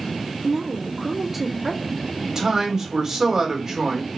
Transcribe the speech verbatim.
No, according to her. Times were so out of joint,